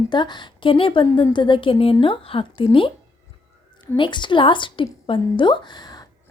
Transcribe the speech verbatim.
ಅಂತ ಕೆನೆ ಬಂದಂಥದ ಕೆನೆಯನ್ನು ಹಾಕ್ತೀನಿ. ನೆಕ್ಸ್ಟ್ ಲಾಸ್ಟ್ ಟಿಪ್ ಬಂದು